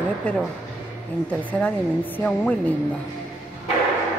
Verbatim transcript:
Pero en tercera dimensión, muy linda.